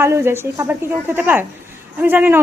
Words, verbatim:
ভালো যায়, সেই খাবার কি কেউ খেতে পায়? আমি জানি না।